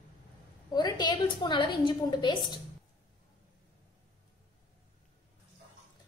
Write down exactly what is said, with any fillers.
ஒரு table spoon அளவு இஞ்சி பூண்டு பேஸ்ட்,